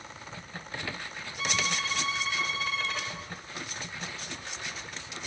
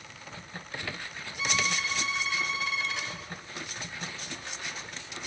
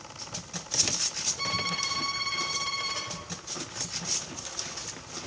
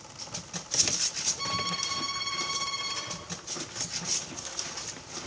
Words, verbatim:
(no speech)